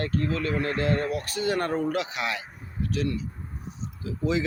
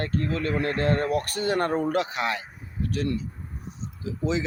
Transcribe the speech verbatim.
কি বলে মানে এটা অক্সিজেন আর উল্টা খায় বুঝছেন তো ওই